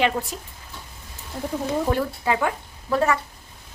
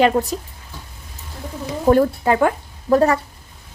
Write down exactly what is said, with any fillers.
Share করছি। হলুদ, তারপর বলতে থাক।